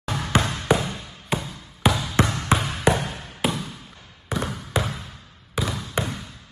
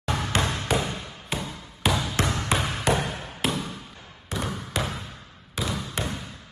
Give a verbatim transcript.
(no speech)